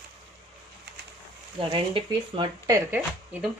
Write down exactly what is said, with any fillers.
ரெண்டு பீஸ் மட்டும் இருக்குது. இதுவும்